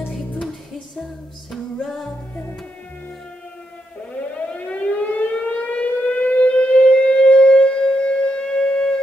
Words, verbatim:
He put his arms around her.